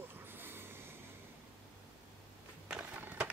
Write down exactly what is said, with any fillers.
(no speech)